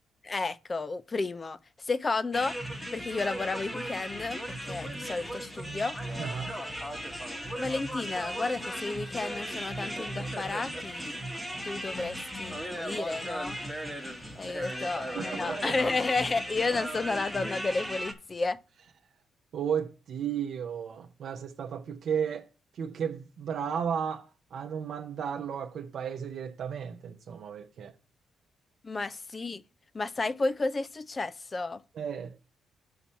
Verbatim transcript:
Ecco, primo. Secondo, perché io lavoravo i weekend, perché di solito studio. Valentina, guarda che se i weekend sono tanto indaffarati, tu dovresti dire, no? E io ho detto, no, io non sono la donna delle pulizie. Oddio, ma sei stata più che, più che brava a non mandarlo a quel paese direttamente, insomma, perché... Ma sì, ma sai poi cos'è successo? Eh,